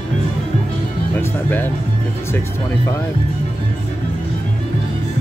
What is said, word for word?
That's not bad. fifty-six twenty-five.